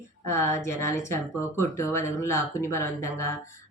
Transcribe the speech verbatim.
జనాన్ని చంపో, కొట్టో వాళ్ళ దగ్గర లాక్కుని బలవంతంగా